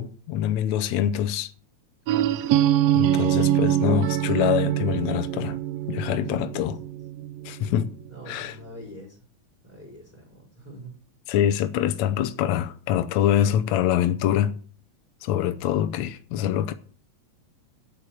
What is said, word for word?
una mil doscientos. Entonces, pues no, es chulada, ya te imaginarás para viajar y para todo. No, pues una belleza, una belleza de moto. Sí, se prestan pues para, para todo eso, para la aventura, sobre todo que pues, es lo que